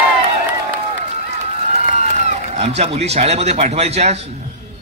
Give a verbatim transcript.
आमच्या मुली शाळेमध्ये पाठवायच्या